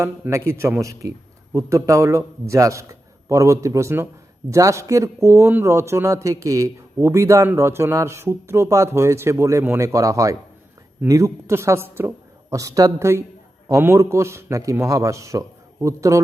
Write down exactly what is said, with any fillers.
নাকি চমস্কি? উত্তরটা হলো যাস্ক। পরবর্তী প্রশ্ন, যাস্কের কোন রচনা থেকে অভিধান রচনার সূত্রপাত হয়েছে বলে মনে করা হয়? নিরুক্ত শাস্ত্র, অষ্টাধ্যায়ী, অমরকোষ নাকি মহাভাষ্য? উত্তর হলো